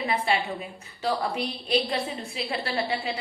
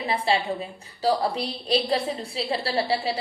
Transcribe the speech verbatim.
करना स्टार्ट हो गए। तो अभी एक घर से दूसरे घर तो लटक रहे थे,